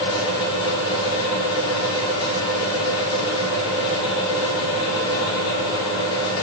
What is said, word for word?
(no speech)